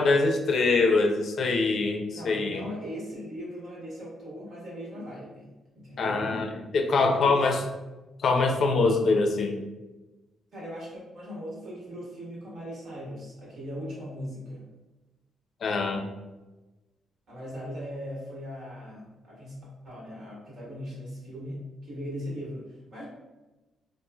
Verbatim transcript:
das Estrelas, isso aí, isso Não, não aí. esse livro, não é desse autor, mas é a mesma vibe, entendeu? Ah, e qual, qual o Aqueles. mais, qual o mais famoso dele, assim? Cara, eu acho que o mais famoso foi que virou filme com a Miley Cyrus, aquele A Última Música. Ah, A Miley Cyrus é, foi a, a principal, né? A protagonista nesse filme que veio desse livro. Mas